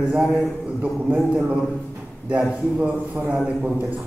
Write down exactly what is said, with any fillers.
Documentelor de arhivă fără a le contextualiza.